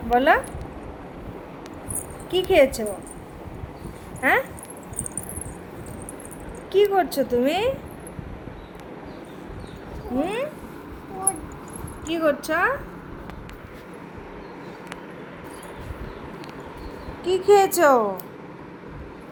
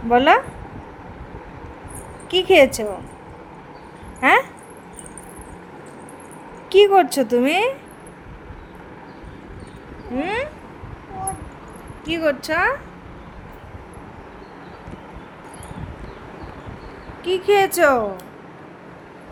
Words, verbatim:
বলো কি খেয়েছো? হ্যাঁ কি করছো তুমি? হুম কি করছো? কি খেয়েছো?